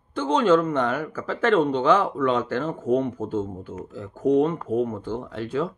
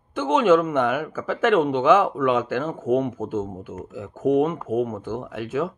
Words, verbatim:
뜨거운 여름날, 그러니까 배터리 온도가 올라갈 때는 고온 보드 모드, 고온 보호 모드 알죠?